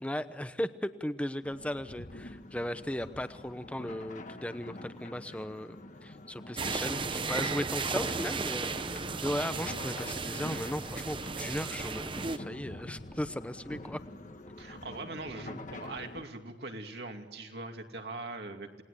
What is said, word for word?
Ouais, donc des jeux comme ça, là, j'ai- j'avais acheté il y a pas trop longtemps le tout dernier Mortal Kombat sur, euh, sur PlayStation. J'ai pas joué tant que ça au final, mais, euh, mais ouais, avant je pouvais passer des heures, maintenant franchement, au bout d'une heure, je suis en mode, bon, ça y est, euh, ça m'a saoulé quoi. En vrai, maintenant, je joue beaucoup. À l'époque, je jouais beaucoup à des jeux en multijoueur, et cetera. euh, avec des